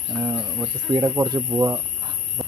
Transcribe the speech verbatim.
കുറച്ച് സ്പീഡൊക്കെ കുറച്ച് പോവുക.